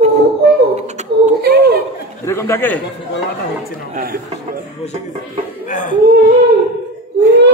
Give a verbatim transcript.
এরকম থাকে।